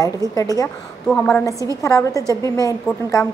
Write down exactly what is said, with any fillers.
Light भी cut गया तो हमारा नसीब ही ख़राब रहता है। जब भी मैं इम्पोर्टेंट काम